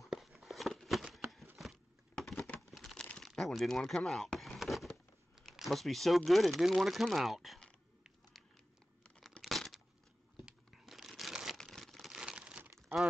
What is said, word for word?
That one didn't want to come out. Must be so good it didn't want to come out.